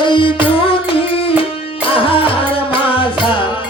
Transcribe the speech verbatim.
দুনিয়ার মাঝা